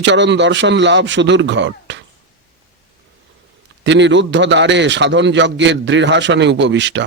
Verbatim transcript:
চরণ দর্শন লাভ সুদূর ঘট। তিনি রুদ্ধ দ্বারে সাধন যজ্ঞের দৃঢ়াসনে উপবিষ্ট।